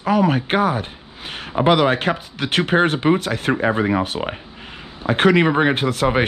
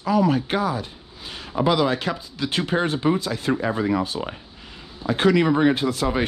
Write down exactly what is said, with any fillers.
Oh my God. Uh, by the way, I kept the two pairs of boots. I threw everything else away. I couldn't even bring it to the Salvation.